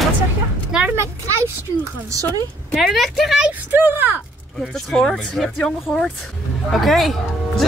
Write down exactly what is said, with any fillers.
Wat zeg je? Naar de McDrive sturen. Sorry? Naar de McDrive sturen. Je hebt het gehoord. Je hebt de jongen gehoord. Oké. Okay.